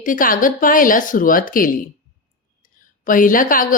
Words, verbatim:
ते कागद पाहायला सुरुवात केली. पहिला कागद